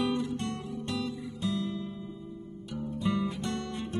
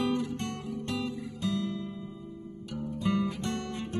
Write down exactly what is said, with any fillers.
(no speech)